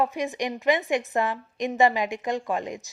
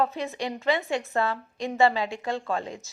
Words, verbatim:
of his entrance exam in the medical college.